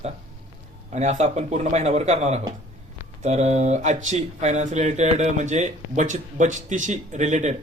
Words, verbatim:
आणि असं आपण पूर्ण महिनाभर करणार आहोत. तर आजची फायनान्स रिलेटेड म्हणजे बचत बचतीशी रिलेटेड